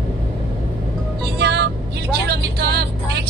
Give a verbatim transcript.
인역 일 킬로미터 앞